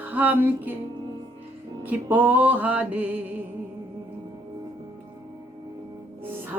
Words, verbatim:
함께 기뻐하네.